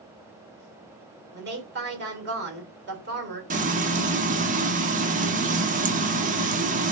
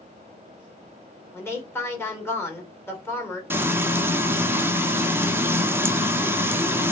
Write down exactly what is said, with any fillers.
When they find I'm gone, the farmer...